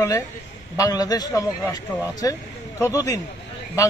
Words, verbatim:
বাংলাদেশ নামক রাষ্ট্র আছে ততদিন